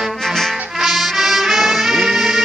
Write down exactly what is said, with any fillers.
(no speech)